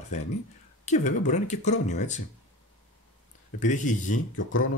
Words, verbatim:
παθαίνει, και βέβαια μπορεί να είναι και κρόνιο, έτσι. Επειδή έχει γη και ο κρόνος